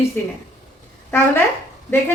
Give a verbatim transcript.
দিনে তাহলে দেখে